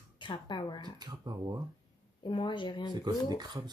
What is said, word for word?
Crabauer. Crabauer. Et moi, j'ai rien dit. C'est quoi, c'est des crabes?